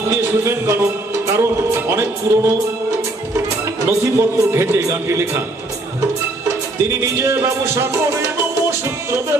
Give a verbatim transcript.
দিয়ে শুনবেন, কারণ কারণ অনেক পুরনো নথিপত্র ঘেঁটে গানটি লেখা। তিনি নিজে ব্যবসা করেন সূত্র